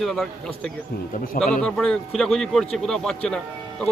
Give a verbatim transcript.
দাদার কাছ থেকে দাদা তারপরে খোঁজাখুঁজি করছে, কোথাও পাচ্ছে না।